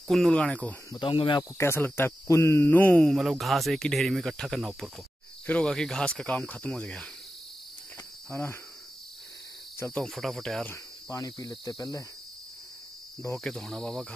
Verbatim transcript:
कुन्नू लगाने को बताऊंगा मैं आपको कैसा लगता है। कुन्नू मतलब घास एक ही ढेरी में इकट्ठा करना ऊपर को, फिर होगा कि घास का काम खत्म हो गया है ना। चलता हूँ फटाफट यार, पानी पी लेते पहले, ढो के धोना बाबा।